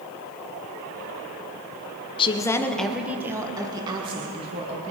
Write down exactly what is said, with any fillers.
She examined every detail of the outside before opening.